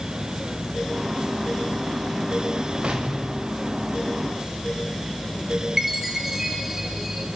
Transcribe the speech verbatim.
(no speech)